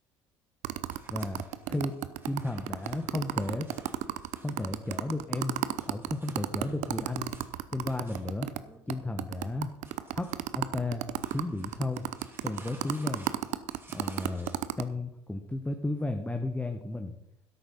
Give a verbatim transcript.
Và khi thiên thần đã không thể không thể chở được em, không không thể chở được người anh trên vai mình nữa, thiên thần đã hất ông ta xuống biển sâu cùng với túi vàng uh, trong cùng với túi vàng ba mươi gang của mình.